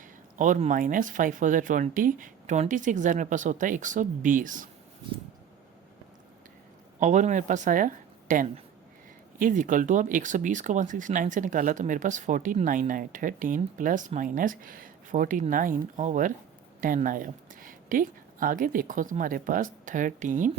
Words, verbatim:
और minus five four ज़ा twenty, twenty six हज़ार मेरे पास होता है एक सौ बीस, ओवर मेरे पास आया टेन इज इक्वल टू, अब एक सौ बीस को वन सिक्सटी नाइन से निकाला तो मेरे पास फोर्टी नाइन आया, thirteen plus minus forty nine over ten आया। ठीक, आगे देखो तुम्हारे पास थर्टीन